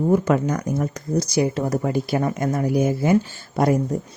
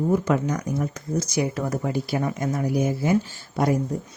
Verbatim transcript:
Tour പഠന നിങ്ങൾ തീർച്ചയായിട്ടും അത് പഠിക്കണം എന്നാണ് ലേഖകൻ പറയുന്നത്.